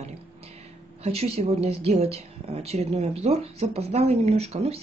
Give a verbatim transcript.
Хочу сегодня сделать очередной обзор, запоздалый немножко, но